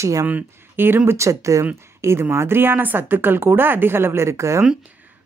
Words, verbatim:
இரும்பு சத்து இது மாதிரியான சத்துக்கள் கூட அதிக அளவில் இருக்கு.